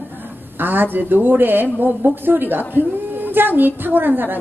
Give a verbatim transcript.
아주 노래 뭐 목소리가 굉장히 탁월한 사람.